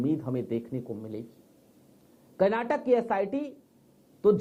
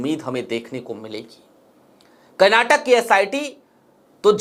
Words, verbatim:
उम्मीद हमें देखने को मिलेगी। कर्नाटक की एसआईटी